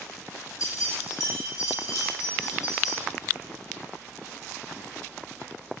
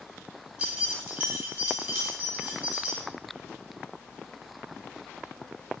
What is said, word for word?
(no speech)